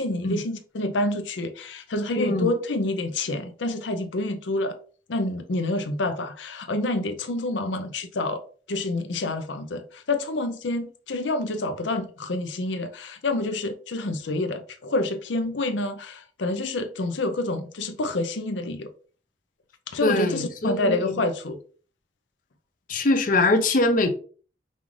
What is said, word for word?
你一个星期他得搬出去，他说他愿意多退你一点钱，但是他已经不愿意租了，那你你能有什么办法？哦，那你得匆匆忙忙的去找。就是你你想要的房子，那匆忙之间，就是要么就找不到合你心意的，要么就是就是很随意的，或者是偏贵呢，反正就是总是有各种就是不合心意的理由，所以我觉得这对，是租所以房带来的一个坏处。确实，而且美